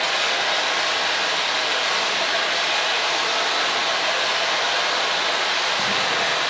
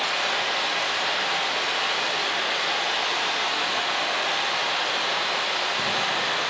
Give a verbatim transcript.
(no speech)